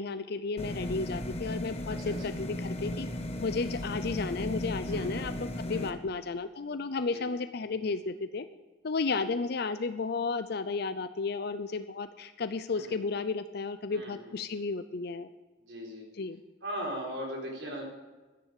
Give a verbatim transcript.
आने के लिए मैं रेडी हो जाती थी और मैं बहुत ज़िद करती थी घर पे कि मुझे ज आज ही जाना है, मुझे आज ही जाना है, आप लोग कभी बाद में आ जाना। तो वो लोग हमेशा मुझे पहले भेज देते थे। तो वो यादें मुझे आज भी बहुत ज़्यादा याद आती है और मुझे बहुत कभी सोच के बुरा भी लगता है और कभी बहुत हुँ। खुशी भी होती है। जी, जी। जी। हाँ, और देखिए ना